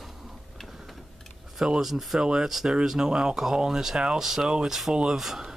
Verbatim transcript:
Fellas and fellettes, there is no alcohol in this house, so it's full of